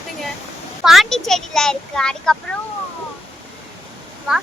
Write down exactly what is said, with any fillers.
பாண்டிச்சேரியில இருக்கு. அதுக்கப்புறம்